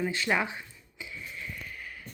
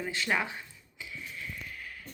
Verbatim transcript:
шлях.